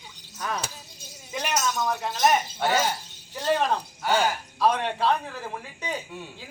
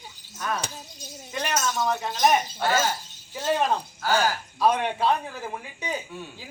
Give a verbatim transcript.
தில்லைவனம் அம்மா இருக்காங்களே, தில்லைவனம் அவரை காலஞ்சதை முன்னிட்டு